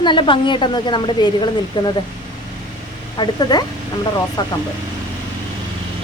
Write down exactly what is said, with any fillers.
നല്ല ഭംഗിയായിട്ടെന്ന് നോക്കിയാൽ നമ്മുടെ വേരുകൾ നിൽക്കുന്നത്. അടുത്തത് നമ്മുടെ റോസാക്കമ്പ്.